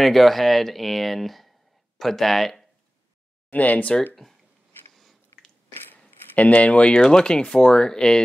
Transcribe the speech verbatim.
I'm going to go ahead and put that in the insert. And then what you're looking for is